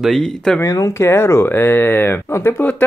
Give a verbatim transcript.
Daí também não quero, é... Não, tem, tem